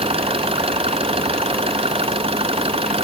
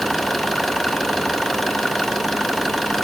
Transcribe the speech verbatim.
(no speech)